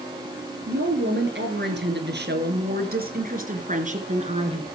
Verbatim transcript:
No woman ever intended to show a more disinterested friendship than I.